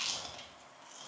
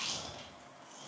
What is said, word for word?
(no speech)